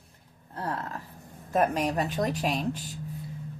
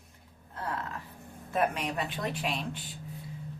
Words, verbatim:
Uh, that may eventually change.